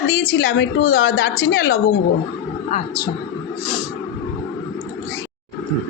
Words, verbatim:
দিয়েছিলাম একটু দারচিনি আর লবঙ্গ। আচ্ছা,